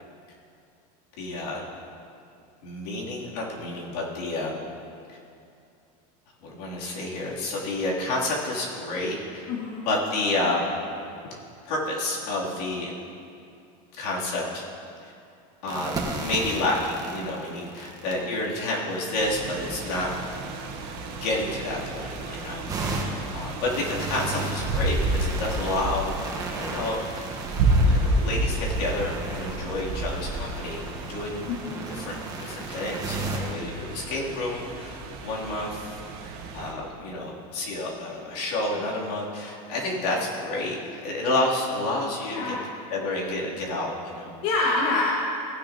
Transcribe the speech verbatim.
the, uh, meaning not the meaning, but the, um what do I wanna say here? So the, uh, concept is great, Mhm. but the, um, purpose of the concept, um, may be lacking, you know, meaning that your intent was this, but it's not getting to that point, you know? But I think the concept is great because it does allow, you know, ladies get together and enjoy each other's company, enjoy different different things. You know, maybe do an escape room one month, uh, you know, see a, a show another month. I think that's great. It, it allows allows you to get, everybody get get out. You know? Yeah, yeah.